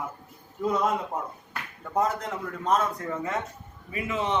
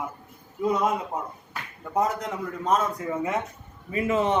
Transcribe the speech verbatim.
இவ்வளோதான் இந்த பாடம். இந்த பாடத்தை நம்மளுடைய மாணவர் செய்வாங்க. மீண்டும்